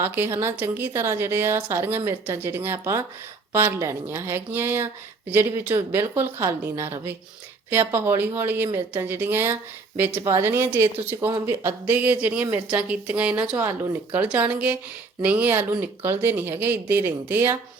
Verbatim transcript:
ਆ ਕੇ ਹਨਾ ਚੰਗੀ ਤਰ੍ਹਾਂ ਜਿਹੜੇ ਆ ਸਾਰੀਆਂ ਮਿਰਚਾਂ ਜਿਹੜੀਆਂ ਆਪਾਂ ਭਰ ਲੈਣੀਆਂ ਹੈਗੀਆਂ ਆ, ਜਿਹੜੀ ਵਿੱਚੋਂ ਬਿਲਕੁਲ ਖਾਲੀ ਨਾ ਰਵੇ। ਫਿਰ ਆਪਾਂ ਹੌਲੀ ਹੌਲੀ ਇਹ ਮਿਰਚਾਂ ਜਿਹੜੀਆਂ ਆ ਵਿੱਚ ਪਾ ਦੇਣੀਆਂ। ਜੇ ਤੁਸੀਂ ਕਹੋ ਵੀ ਅੱਧੇ ਜਿਹੜੀਆਂ ਮਿਰਚਾਂ ਕੀਤੀਆਂ ਇਹਨਾਂ 'ਚੋਂ ਆਲੂ ਨਿਕਲ ਜਾਣਗੇ, ਨਹੀਂ ਇਹ ਆਲੂ ਨਿਕਲਦੇ ਨਹੀਂ ਹੈਗੇ, ਇੱਦਾਂ ਹੀ ਰਹਿੰਦੇ ਆ।